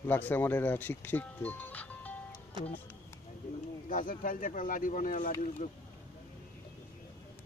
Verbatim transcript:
লাগছে আমাদের ঠিক শিখতে গাছের ঠাল যে একটা লাডি বানায় লাডির